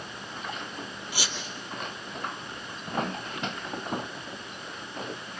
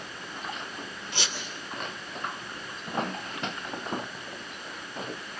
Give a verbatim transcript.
(no speech)